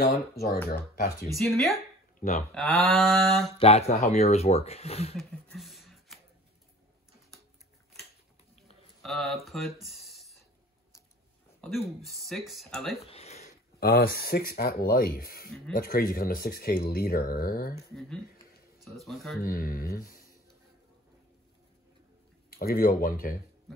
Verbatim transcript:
Zoro, pass to you. You see in the mirror? No. Uh... That's not how mirrors work. uh, put... I'll do six at life. Uh, six at life. Mm-hmm. That's crazy because I'm a six K leader. Mm-hmm. So that's one card. Hmm. I'll give you a one K.